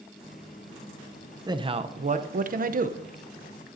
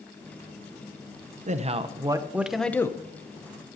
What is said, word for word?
Then how what what can I do?